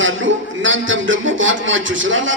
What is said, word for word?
እናንተም ደግሞ በአቅማችሁ ስላላ